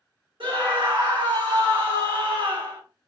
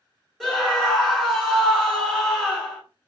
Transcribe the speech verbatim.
Ah!